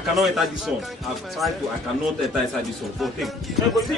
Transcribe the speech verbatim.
I cannot enter this one. I've tried to, I cannot enter inside this one. But think.